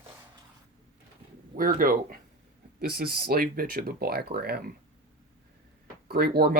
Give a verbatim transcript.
Where go? This is Slave Bitch of the Black Ram. Great War